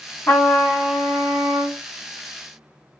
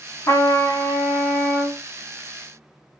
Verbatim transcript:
(no speech)